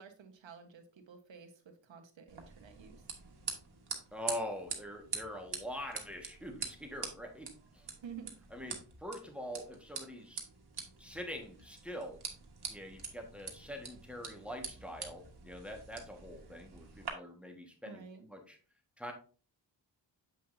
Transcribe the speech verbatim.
What are some challenges people face with constant internet use? Oh, there, there are a lot of issues here, right? I mean, first of all, if somebody's sitting still, you know, you've got the sedentary lifestyle, you know, that, that's a whole thing where people are maybe spending right. too much time